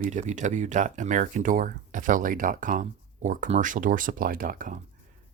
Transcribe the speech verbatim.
w w w dot american door f l a dot com or commercial door supply dot com.